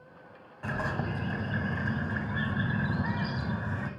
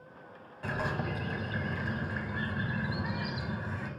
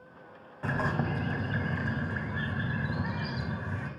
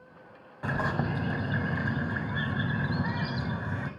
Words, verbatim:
(no speech)